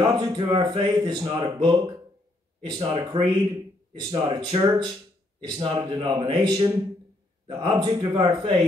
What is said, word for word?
The object of our faith is not a book, it's not a creed, it's not a church, it's not a denomination. The object of our faith